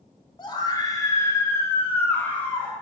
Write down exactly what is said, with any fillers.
(no speech)